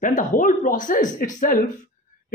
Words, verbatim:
then the whole process itself